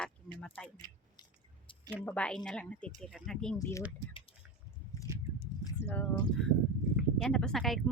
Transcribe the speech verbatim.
lalaki namatay na. Yung babae na lang natitira. Naging biyuda. So, yan. Tapos na kayo